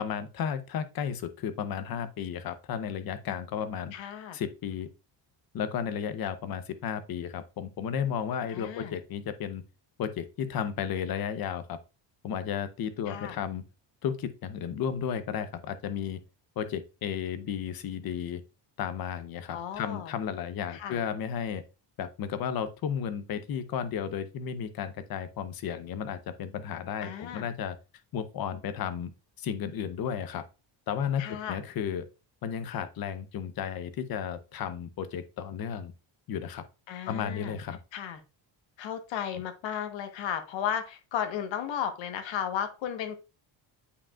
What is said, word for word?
ประมาณ ถ้า ถ้าใกล้สุดคือประมาณ ห้า ปีอะครับ ถ้าในระยะกลางก็ประมาณ ค่สิบ ะ ปี แล้วก็ในระยะยาวประมาณ สิบห้า ปีอะครับ ผม ผมไม่ได้มองว่าไอ้ตัวพรอเจกอา ต์นี้จะเป็นพรอเจกต์ที่ทำไปเลยระยะยาวครับ ผมอาจจะตีตัวค่ไปทะ ำธุรกิจอย่างอื่นร่วมด้วยก็ได้ครับ อาจจะมีพรอเจกต์ เอ บี ซี ดี ตามมา อย่างเงี้ยครอ๋ัอ บ ทำ ทำหลาย ๆ อย่าง คเ่พื่อะ ไม่ให้แบบเหมือนกับว่าเราทุ่มเงินไปที่ก้อนเดียว โดยที่ไม่มีการกระจายความเสี่ยง อย่างเงี้ย มันอาจจะเป็นปัญหาได้ ผมก็น่าา จะ move on ไปทำสิ่งอื่น ๆ ด้วยอะครับ แต่ว่า ณ คจุ่ดเนี้ย ะ คือมันยังขาดแรงจูงใจที่จะทำพรอเจกต์ต่อเนื่องอยู่น่ะครับ อา ประมาณนี้เลยครับ ค่ะ เข้าใจมาก ๆ เลยค่ะ เพราะว่าก่อนอื่นต้องบอกเลยนะคะว่า คุณเป็น